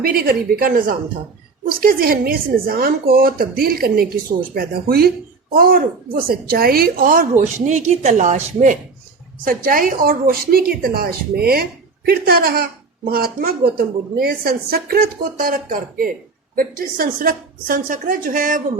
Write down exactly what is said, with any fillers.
मेरी गरीबी का निज़ाम था। उसके जहन में इस निज़ाम को तब्दील करने की सोच पैदा हुई और वो सच्चाई और रोशनी की तलाश में सच्चाई और रोशनी की तलाश में फिरता रहा। महात्मा गौतम बुद्ध ने संस्कृत को तर्क करके संस्कृत संस्कृत जो है वो